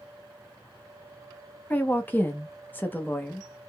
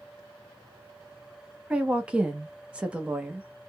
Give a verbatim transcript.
"Pray walk in," said the lawyer.